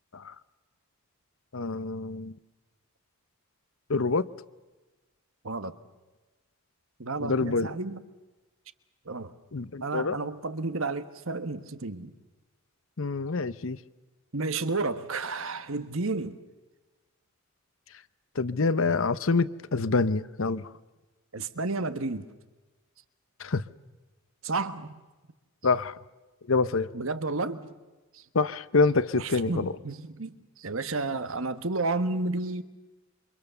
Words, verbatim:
آه، الروبوت. غلط. غلط مدرب يا بيض. سعيد. غلط. انا انا اخترت من كده عليك فرق نقطتين. مم، ماشي. ماشي دورك. اديني. طب ادينا بقى عاصمة اسبانيا، يلا. اسبانيا مدريد. صح. صح. اجابة صحيحة. بجد والله. صح كده، انت كسبتني خلاص. يا باشا انا طول عمري